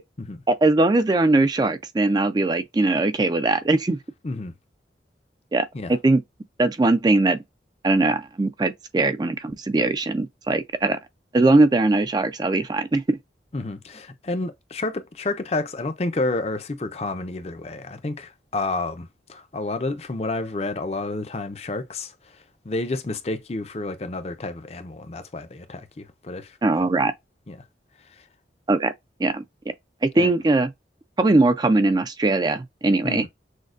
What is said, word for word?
Mm-hmm. As long as there are no sharks, then I'll be like, you know, okay with that. mm-hmm. yeah, yeah, I think that's one thing that, I don't know, I'm quite scared when it comes to the ocean. It's like, I don't, as long as there are no sharks, I'll be fine. mm-hmm. And shark shark attacks, I don't think are, are super common either way. I think um, a lot of, from what I've read, a lot of the time sharks, they just mistake you for like another type of animal, and that's why they attack you. But if oh right, yeah, okay, yeah, yeah. I think uh, probably more common in Australia anyway.